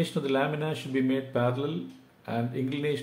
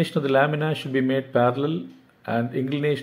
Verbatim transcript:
Inclination of the lamina should be made parallel and inclination